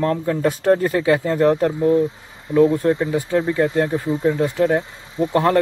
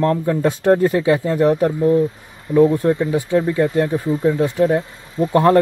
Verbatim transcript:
तमाम कंडस्टर जिसे कहते हैं, ज़्यादातर वो लोग उसे कंडस्टर भी कहते हैं कि फ्यूल कंडस्टर है, वो कहाँ